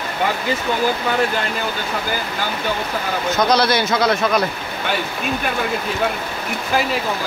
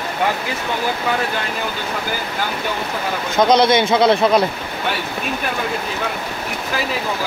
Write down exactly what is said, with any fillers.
ভাগ্যিস কংগ্রেস পারে যায় না ওদের সাথে, নামতে অবস্থা খারাপ হয়। সকালে যাইন, সকালে সকালে ভাই তিন চারবার গেছি, এবার ইচ্ছাই নেই।